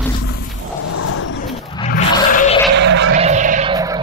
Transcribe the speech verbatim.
(no speech)